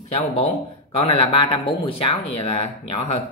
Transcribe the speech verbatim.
sáu mươi bốn, con này là ba trăm bốn mươi sáu, như vậy là nhỏ hơn.